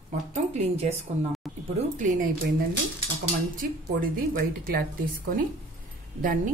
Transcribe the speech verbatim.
మొత్తం క్లీన్ చేసుకుందాం. ఇప్పుడు క్లీన్ అయిపోయిందండి. ఒక మంచి పొడిది వైట్ క్లాత్ తీసుకొని దాన్ని